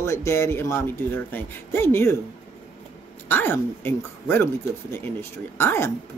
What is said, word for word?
Let daddy and mommy do their thing. They knew. I am incredibly good for the industry. I am